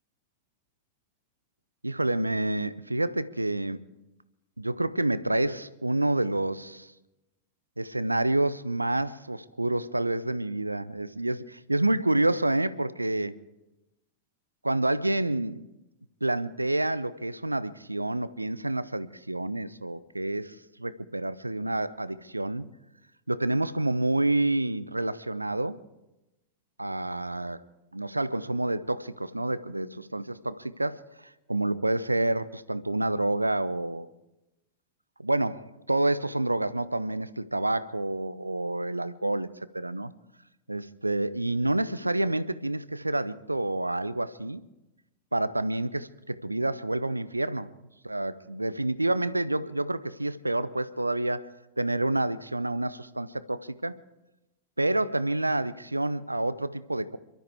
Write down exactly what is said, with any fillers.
Híjole, me, fíjate que yo creo que me traes uno de los escenarios más oscuros tal vez de mi vida. Es- y es, y es muy curioso, ¿eh? Porque cuando alguien plantea lo que es una adicción o piensa en las adicciones o qué es recuperarse de una adicción, lo tenemos como muy relacionado a, no sé, al consumo de tóxicos, ¿no? De, de sustancias tóxicas, como lo puede ser pues, tanto una droga o, bueno, todo esto son drogas, ¿no? También es el tabaco o el alcohol, etcétera, ¿no? Este, y no necesariamente tienes que ser adicto a algo así para también que, que tu vida se vuelva un infierno. O sea, que definitivamente yo, yo creo que sí es peor, pues, todavía tener una adicción a una sustancia tóxica, pero también la adicción a otro tipo de